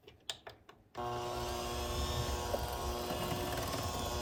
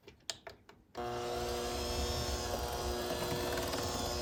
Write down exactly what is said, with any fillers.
(no speech)